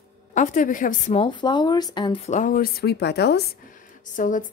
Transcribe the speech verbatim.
After we have small flowers and flower three petals. So let's